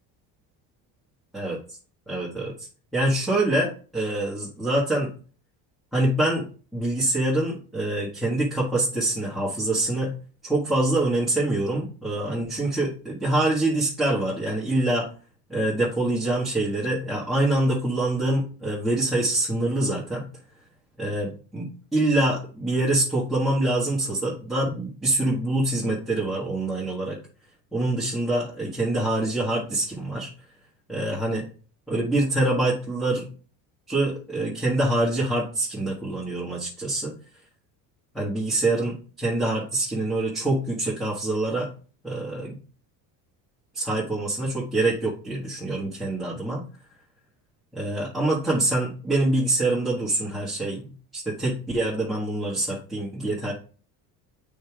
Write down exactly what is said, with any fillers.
Evet. Evet, evet. Yani şöyle e, zaten hani ben bilgisayarın e, kendi kapasitesini, hafızasını çok fazla önemsemiyorum. E, hani çünkü bir harici diskler var. Yani illa e, depolayacağım şeyleri yani aynı anda kullandığım e, veri sayısı sınırlı zaten. E, illa bir yere stoklamam lazımsa da da bir sürü bulut hizmetleri var online olarak. Onun dışında e, kendi harici hard diskim var. E, hani öyle bir terabaytları e, kendi harici hard diskimde kullanıyorum açıkçası. Hani bilgisayarın kendi hard diskinin öyle çok yüksek hafızalara e, sahip olmasına çok gerek yok diye düşünüyorum kendi adıma. Ee, ama tabii sen benim bilgisayarımda dursun her şey. İşte tek bir yerde ben bunları saklayayım yeter